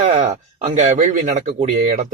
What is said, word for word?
அங்க வேள்வி நடக்கக்கூடிய இடத்துல